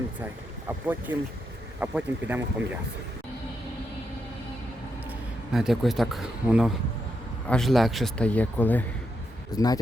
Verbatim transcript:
А потім, а потім підемо по м'ясо. Знаєте, якось так воно аж легше стає, коли, знаєте,